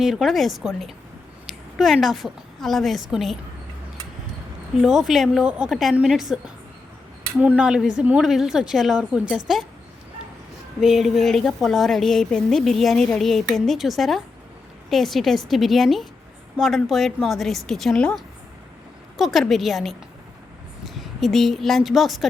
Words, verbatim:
నీరు కూడా వేసుకోండి, టూ అండ్ హాఫ్ అలా వేసుకుని లో ఫ్లేమ్లో ఒక టెన్ మినిట్స్ మూడు నాలుగు విజిల్ మూడు విజిల్స్ వచ్చేలా వరకు ఉంచేస్తే వేడి వేడిగా పులావ్ రెడీ అయిపోయింది, బిర్యానీ రెడీ అయిపోయింది. చూసారా, tasty tasty biryani modern poet Madhuri's కిచెన్లో కుక్కర్ బిర్యానీ. ఇది లంచ్ బాక్స్